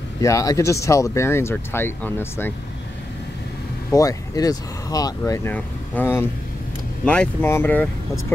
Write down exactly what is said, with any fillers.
Yeah, I could just tell the bearings are tight on this thing. Boy, it is hot right now. Um, my thermometer, let's put